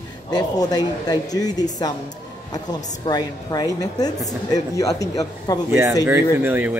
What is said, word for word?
Therefore, they, they do this, um, I call them spray and pray methods. you, I think I've probably yeah, seen you... Yeah, very familiar with